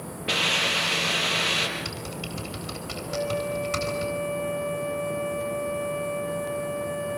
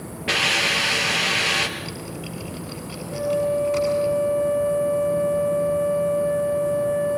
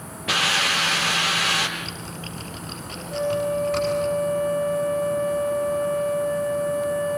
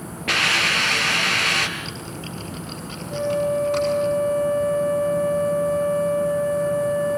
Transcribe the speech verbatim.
(no speech)